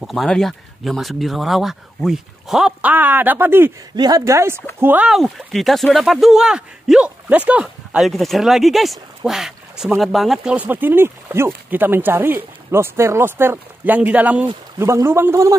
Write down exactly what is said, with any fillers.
Mau kemana dia? Dia masuk di rawa-rawa. Wih, hop, ah dapat nih. Lihat guys, wow, kita sudah dapat dua. Yuk, let's go. Ayo kita cari lagi guys. Wah, semangat banget kalau seperti ini nih. Yuk, kita mencari loster-loster yang di dalam lubang-lubang teman-teman.